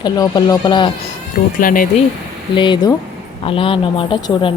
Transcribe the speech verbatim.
లోపల లోపల రూట్లు అనేది లేదు అలా అన్నమాట చూడండి.